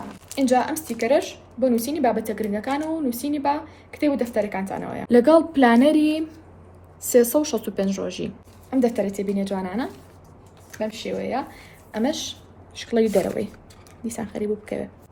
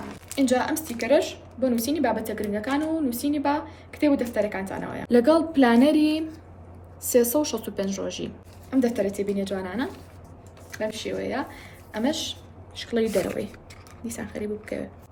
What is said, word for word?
اینجا ئەم ستیکەرش بۆ نووسینی بابەتە گرنگەکان و نووسینی بە کتێب و دەفتەرەکانتانەوەیە لەگەڵ پلانەری سێسە و شەست و پێنج ڕۆژی. ئەم دەفتەرە تێبینێ جوانانە بەم شێوەیە. ئەمەش شکڵەی دەرەوەی دیسان خەریب بکەوێت.